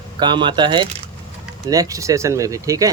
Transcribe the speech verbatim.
काम आता है नेक्स्ट सेशन में भी, ठीक है।